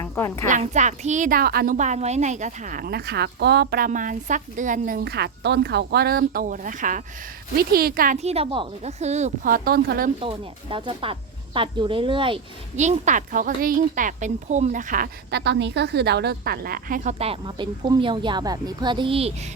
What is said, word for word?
ก่อนค่ะหลังจากที่ดาวอนุบาลไว้ในกระถางนะคะก็ประมาณสักเดือนหนึ่งค่ะต้นเขาก็เริ่มโตนะคะวิธีการที่เราบอกเลยก็คือพอต้นเขาเริ่มโตเนี่ยเราจะตัดตัดอยู่เรื่อยๆยิ่งตัดเขาก็จะยิ่งแตกเป็นพุ่มนะคะแต่ตอนนี้ก็คือเราเลิกตัดแล้วให้เขาแตกมาเป็นพุ่มยาวๆแบบนี้เพื่อที่